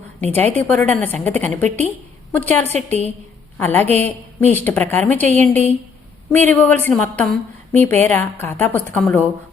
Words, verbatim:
నిజాయితీపరుడన్న సంగతి కనిపెట్టి, ముత్యాల శెట్టి, అలాగే మీ ఇష్ట ప్రకారమే చెయ్యండి. మీరివ్వవలసిన మొత్తం మీ పేర ఖాతా పుస్తకంలో